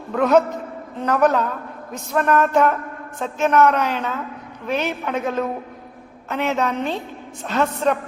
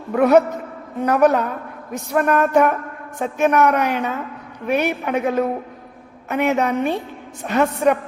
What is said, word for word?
బృహత్ నవల విశ్వనాథ సత్యనారాయణ వేయి పడగలు అనేదాన్ని సహస్ర